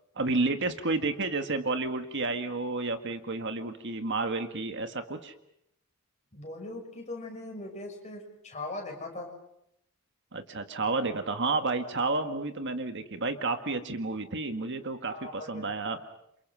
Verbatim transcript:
अभी लेटेस्ट कोई देखे, जैसे बॉलीवुड की आई हो या फिर कोई हॉलीवुड की, मार्वल की, ऐसा कुछ? बॉलीवुड की तो मैंने लेटेस्ट छावा देखा था। अच्छा, छावा देखा था। हाँ भाई, छावा मूवी तो मैंने भी देखी भाई, काफी अच्छी मूवी थी, मुझे तो काफी हाँ पसंद बढ़िया। आया।